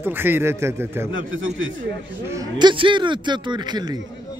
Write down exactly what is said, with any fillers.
الخيرات هذا تاو تسير التطوير كلي